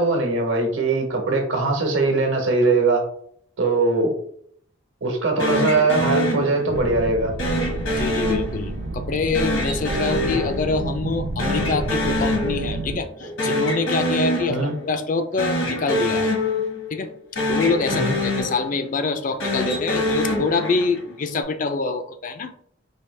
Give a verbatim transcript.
वो नहीं है भाई कि कपड़े कहाँ से सही लेना सही रहेगा। तो उसका थोड़ा सा हेल्प हो जाए तो बढ़िया रहेगा। जी जी बिल्कुल। कपड़े, मैं सोच रहा हूँ कि अगर हम, अमेरिका की कोई कंपनी है, ठीक है, जिन्होंने क्या किया है कि अपना हम्म। पूरा स्टॉक निकाल दिया है, ठीक है। तो वो लोग ऐसा करते हैं कि साल में एक बार स्टॉक निकाल देते हैं, जो थोड़ा भी घिसा पिटा हुआ होता है ना,